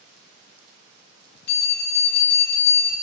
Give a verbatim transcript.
(no speech)